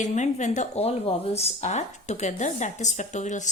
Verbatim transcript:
arrangement when the all vowels are together, that is factorial